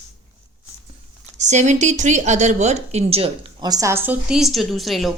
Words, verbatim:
seventy three other वर injured, और सात सौ तीस जो दूसरे लोग